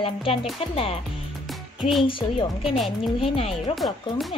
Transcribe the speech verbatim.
làm tranh cho khách là chuyên sử dụng cái nền như thế này, rất là cứng nè.